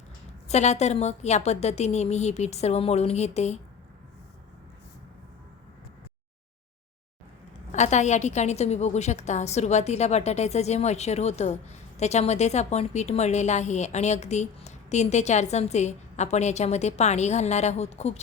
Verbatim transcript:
चला तर मग या पद्धतीने मी हे पीठ सर्व मळून घेते। आता या ठिकाणी तुम्ही बघू शकता, सुरुवातीला बटाट्याचं जे मॉइश्चर होतं त्याच्यामध्येच आपण पीठ मळलेलं आहे आणि अगदी तीन ते चार चमचे आपण याच्यामध्ये पाणी घालणार आहोत। खूप